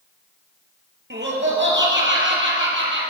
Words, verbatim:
(no speech)